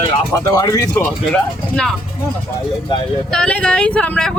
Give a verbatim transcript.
লাফাতে পারবি তো না? তাহলে গাইস আমরা